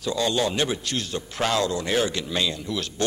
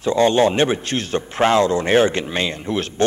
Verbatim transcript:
So Allah never chooses a proud or an arrogant man who is born